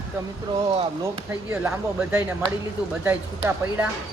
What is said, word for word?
તો મિત્રો આ વ્લોગ થઈ ગયો લાંબો, બધાને મળી લીધું, બધાય છૂટા પડ્યા.